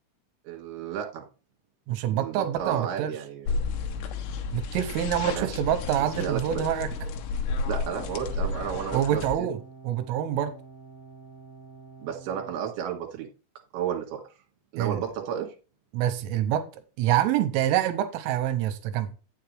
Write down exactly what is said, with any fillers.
لا. مش البطة؟ البطة البطة ما عادي بتطيرش. يعني. بتطير فين؟ عمرك شفت ماشي بطة بس عدت من فوق بالك ب... دماغك؟ لا انا قلت انا انا وانا قلت بطير. وبتعوم وبتعوم برضه. بس انا كان قصدي على البطريق، هو اللي طائر، انما ال- البطه طائر. بس البط يا عم انت، لا البط حيوان يا اسطى، كم.